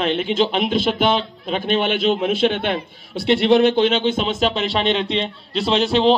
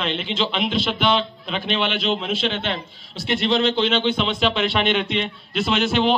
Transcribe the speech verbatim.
लेकिन जो अंधश्रद्धा रखने वाला जो मनुष्य रहता है उसके जीवन में कोई ना कोई समस्या परेशानी रहती है, जिस वजह से वो